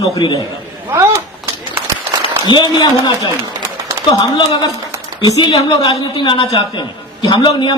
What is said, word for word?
नौकरी रहेगा, ये नियम होना चाहिए। तो हम लोग अगर इसीलिए हम लोग राजनीति में आना चाहते हैं कि हम लोग नियम